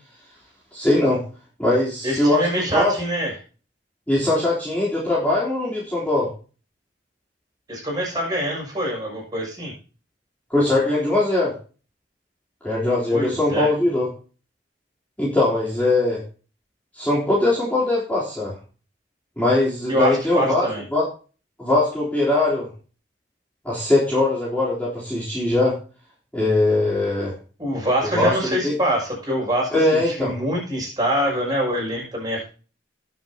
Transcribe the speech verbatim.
Sei não. Mas Esse eu time é acho meio que chatinho, próximo. né? E eles são chatinhos, deu trabalho no Morumbi pro São Paulo. Eles começaram ganhando, não foi? Alguma coisa assim? Começaram ganhando de um a zero. Ganhando de um a zero e o Pois São Paulo é. virou. Então, mas é. São Paulo, São Paulo deve passar. Mas Eu daí acho que tem o passa Vasco, também. Va- Vasco e Operário, às sete horas agora, dá para assistir já. É, O o Vasco eu já não Vasco ele sei se tem. passa, porque o Vasco assim, é um É, time então. muito instável, né? O elenco também é